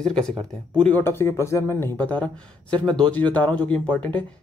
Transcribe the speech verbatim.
कैसे करते हैं पूरी ऑटोप्सी के प्रोसीजर मैं नहीं बता रहा, सिर्फ मैं दो चीज़ बता रहा हूँ जो कि इंपॉर्टेंट है